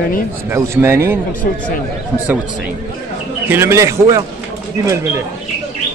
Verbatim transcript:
سبعة وثمانين خمسة وتسعين خمسة وتسعين. كاين المليح خويا؟ ديما المليح.